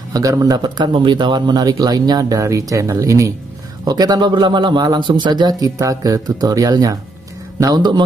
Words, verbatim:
agar mendapatkan pemberitahuan menarik lainnya dari channel ini. Oke, tanpa berlama-lama langsung saja kita ke tutorialnya. Nah, untuk